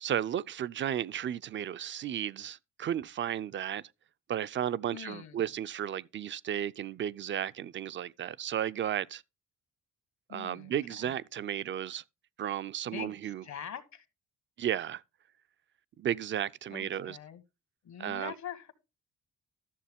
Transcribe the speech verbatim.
So I looked for giant tree tomato seeds, couldn't find that, but I found a bunch of Mm. listings for like beefsteak and Big Zack and things like that. So I got uh, Mm, Big okay. Zack tomatoes from someone Big who, Zack? yeah, Big Zack tomatoes. Okay. Um, Never heard.